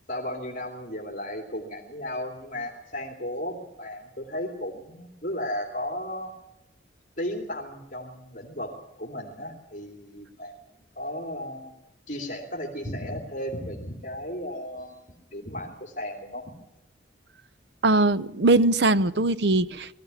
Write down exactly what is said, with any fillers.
sau bao nhiêu năm giờ mình lại cùng ngành với nhau, nhưng mà sang của bạn tôi thấy cũng rất là có tiếng tăm trong lĩnh vực của mình á, thì bạn có chia sẻ có thể chia sẻ thêm về những cái điểm mạnh của sàn được không? À, bên sàn của tôi thì